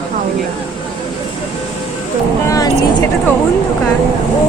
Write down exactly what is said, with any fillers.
নিচেটা তো অন্ধকার।